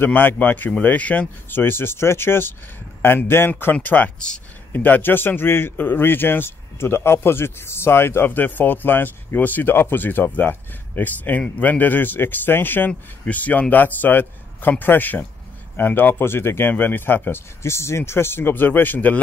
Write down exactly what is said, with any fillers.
the magma accumulation. So it stretches and then contracts. In the adjacent re regions to the opposite side of the fault lines, you will see the opposite of that. Ex in, when there is extension, you see on that side compression, and the opposite again when it happens. This is an interesting observation. The